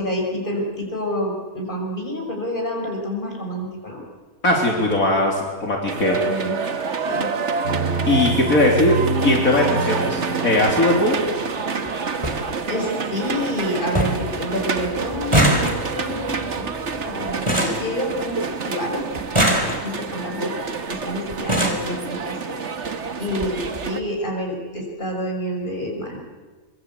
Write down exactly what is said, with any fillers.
Y Tito, Tito el Bambino, pero creo que era un reggaetón más romántico, ¿no? Ah, sí, un poquito más romántico. ¿Y qué te iba a decir? ¿Y el tema de canciones? Eh, ¿Has sido tú? Es, sí, a ver, de reggaetón. Y sí, a ver, he estado en el de, bueno,